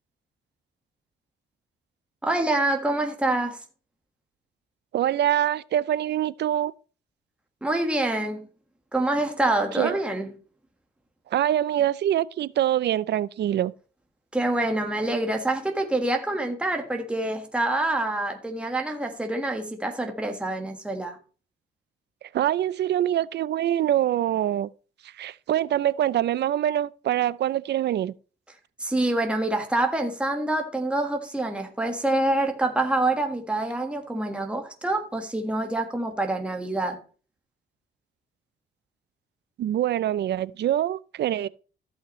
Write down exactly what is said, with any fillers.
Hola, ¿cómo estás? Hola, Stephanie, bien, ¿y tú? Muy bien. ¿Cómo has estado? ¿Todo ¿Qué? bien? Ay, amiga, sí, aquí todo bien, tranquilo. Qué bueno, me alegro. ¿Sabes qué te quería comentar? Porque estaba, tenía ganas de hacer una visita sorpresa a Venezuela. Ay, en serio, amiga, qué bueno. Cuéntame, cuéntame, más o menos, ¿para cuándo quieres venir? Sí, bueno, mira, estaba pensando, tengo dos opciones. Puede ser capaz ahora, a mitad de año, como en agosto, o si no, ya como para Navidad. Bueno, amiga, yo creo.